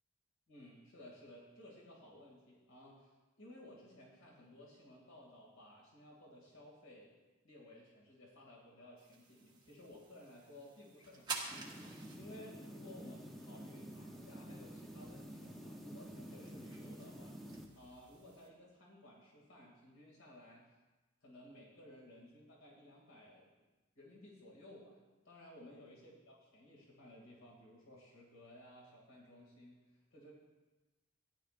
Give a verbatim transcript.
嗯，是的，是的，这个是一个好问题啊，因为我之前看很多新闻报道，把新加坡的消费列为全世界发达国家的群体里，其实我个人来说并不是很同意，因为如果我们考虑房价还有其他问题的话，我可能会说句有的话，啊，如果在一个餐馆吃饭，平均下来，可能每个人人均大概一两百人民币左右吧。当然，我们有一些比较便宜吃饭的地方，比如说食阁呀、小贩中心。这就